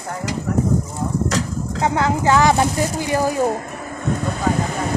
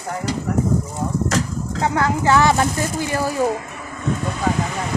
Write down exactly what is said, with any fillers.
กำลังจะบันทึกวิดีโออยู่